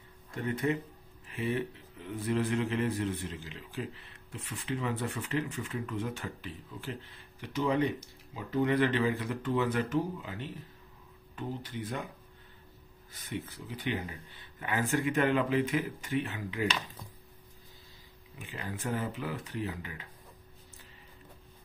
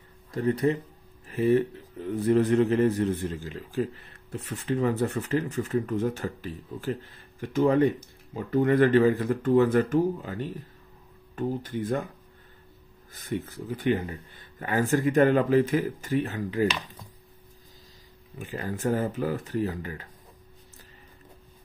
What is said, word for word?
तर इथे हे झिरो झिरो गेले, झिरो झिरो गेले. ओके, तर फिफ्टीन वन जा फिफ्टीन, फिफ्टीन टू जा थर्टी. ओके, तर टू आले, मग टू ने जर डिवाइड केलं तर टू वन जा टू आणि टू थ्री जा सिक्स. Okay, three hundred. तर आन्सर किती आलेलं आपलं इथे? Three hundred. ओके, आन्सर आहे आपलं थ्री हंड्रेड.